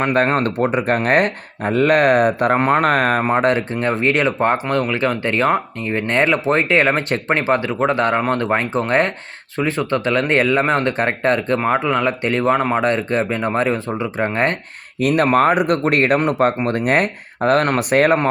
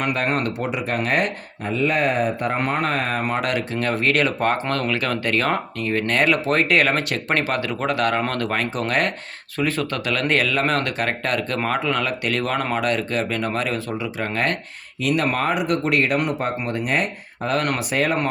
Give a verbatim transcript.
தாங்க வந்து போட்டிருக்காங்க. நல்ல தரமான மாடாக இருக்குங்க. வீடியோவில் பார்க்கும்போது உங்களுக்கே வந்து தெரியும். நீங்கள் நேரில் போயிட்டு எல்லாமே செக் பண்ணி பார்த்துட்டு கூட தாராளமாக வந்து வாங்கிக்கோங்க. சுழி சுத்தத்துலேருந்து எல்லாமே வந்து கரெக்டாக இருக்குது. மாட்டில் நல்லா தெளிவான மாடாக இருக்குது அப்படின்ற மாதிரி வந்து சொல்லியிருக்கிறாங்க. இந்த மாடு இருக்கக்கூடிய இடம்னு பார்க்கும்போதுங்க, அதாவது நம்ம சேலம்